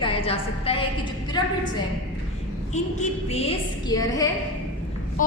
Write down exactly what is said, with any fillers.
कहा जा सकता है कि जो पिरामिड्स हैं इनकी बेस स्क्वायर है